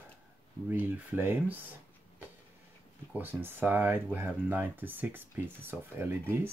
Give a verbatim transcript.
real flames, because inside we have ninety-six pieces of L E Ds.